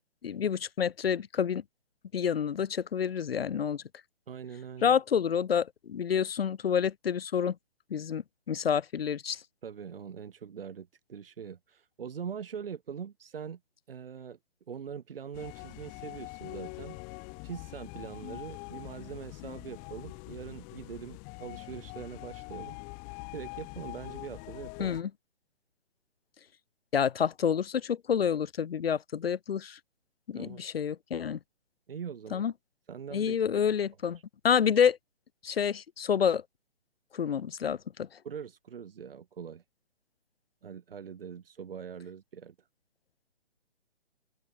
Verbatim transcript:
İii, bir buçuk metre bir kabin, bir yanına da çakıveririz yani ne olacak? Aynen öyle. Rahat olur o da biliyorsun tuvalet de bir sorun bizim misafirler için. Tabii, onun en çok dert ettikleri şey o. O zaman şöyle yapalım, sen, eee, onların planlarını çizmeyi seviyorsun zaten. Çiz sen planları, bir malzeme hesabı yapalım. Yarın gidelim, alışverişlerine başlayalım. Direkt yapalım. Bence bir haftada yaparız. Hıı. Ya, tahta olursa çok kolay olur tabii, bir haftada yapılır. İii, bir Tamam. şey yok yani. İyi o zaman. Tamam. Senden İyi, bekliyorum öyle o zaman. yapalım. Ha, bir de şey, soba kurmamız lazım tabii. Kurarız, kurarız ya, o kolay. Hal hallederiz, bir soba ayarlarız bir yerden.